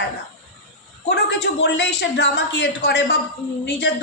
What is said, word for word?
না, কোনো কিছু বললেই সে ড্রামা ক্রিয়েট করে বা নিজের